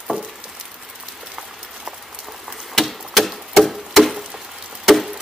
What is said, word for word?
(no speech)